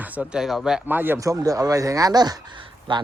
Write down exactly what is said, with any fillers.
สนใจก็แวะมาเยี่ยมชมเลือกเอาไว้ใช้งานเด้อ